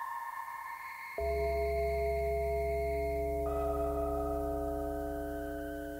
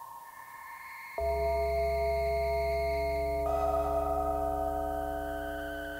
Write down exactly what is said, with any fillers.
(no speech)